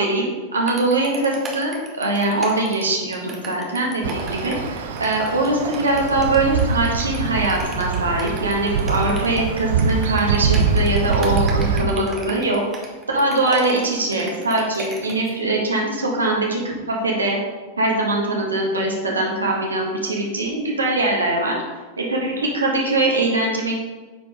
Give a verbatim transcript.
değil. Anadolu yakası, yani orada yaşıyorduk zaten dediğim gibi. Ee, orası biraz daha böyle sakin hayatına sahip. Yani Avrupa yakasının karmaşıklığı ya da o kalabalıklığı yok. Daha doğayla iç içe, sakin, inip e, kendi sokağındaki kafede her zaman tanıdığın baristadan kahveni alıp içebileceğin güzel yerler var. E tabii ki Kadıköy eğlence